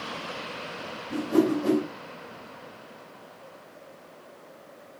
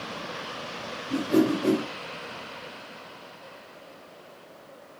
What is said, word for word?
(no speech)